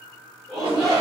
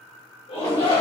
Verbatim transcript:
(no speech)